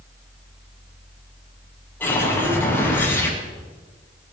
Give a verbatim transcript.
(no speech)